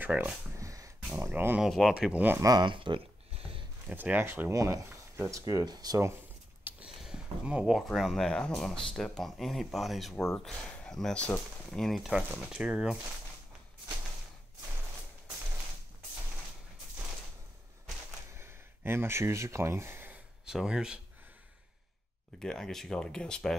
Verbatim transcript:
trailer. I'm like, I don't know if a lot of people want mine, but if they actually want it, that's good. So I'm gonna walk around that. I don't want to step on anybody's work, mess up any type of material. And my shoes are clean. So here's, the, I guess you call it a guest bathroom.